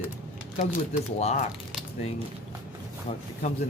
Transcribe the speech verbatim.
It comes with this lock thing. It comes in